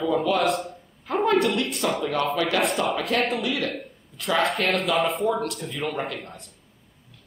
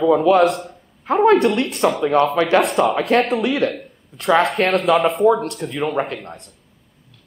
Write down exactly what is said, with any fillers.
one was, how do I delete something off my desktop? I can't delete it. The trash can is not an affordance because you don't recognize it.